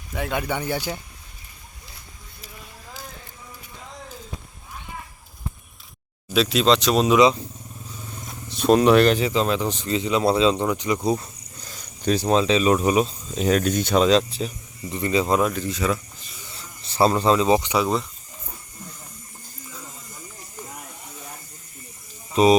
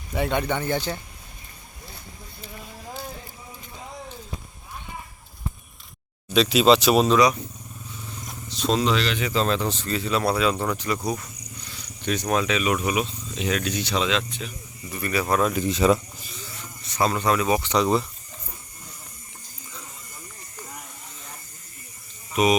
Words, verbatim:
গাড়ি দাঁড়িয়ে আছে। দেখতেই পাচ্ছ বন্ধুরা, সন্ধ্যা হয়ে গেছে। তো আমি এতক্ষণ শুয়েছিলাম, মাথা যন্ত্রণা ছিল খুব। তিরিশ মালটাই লোড হলো। এখানে ডিজি ছাড়া যাচ্ছে, দু তিনটে ভাড়া ডিজি ছাড়া। সামনাসামনি বক্স থাকবে। তো